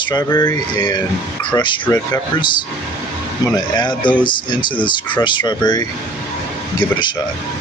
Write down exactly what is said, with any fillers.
strawberry and crushed red peppers. I'm going to add those into this crushed strawberry and give it a shot.